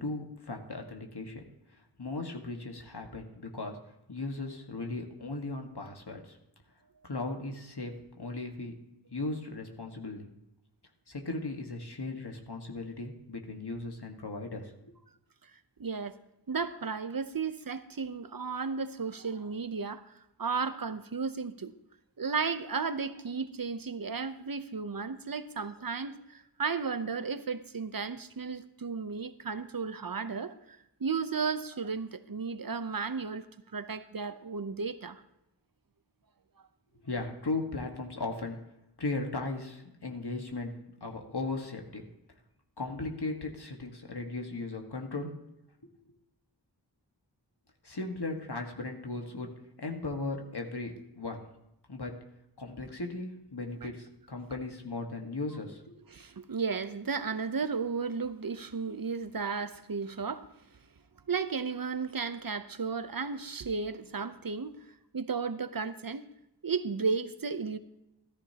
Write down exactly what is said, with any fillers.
two-factor authentication. Most breaches happen because users rely only on passwords. Cloud is safe only if used responsibly. Security is a shared responsibility between users and providers. Yes, the privacy setting on the social media are confusing too. Like uh, they keep changing every few months. Like sometimes I wonder if it's intentional to make control harder. Users shouldn't need a manual to protect their own data. Yeah, true platforms often prioritize engagement over over safety. Complicated settings reduce user control. Simpler, transparent tools would empower everyone, but complexity benefits companies more than users. Yes, the another overlooked issue is the screenshot. Like anyone can capture and share something without the consent, it breaks the illusion